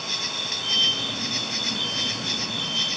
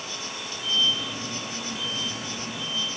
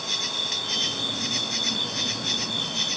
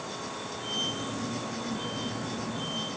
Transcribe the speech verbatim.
(no speech)